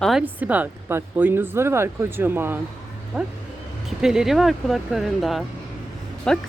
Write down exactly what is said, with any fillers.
Abisi bak. Bak boynuzları var kocaman. Bak küpeleri var kulaklarında. Bak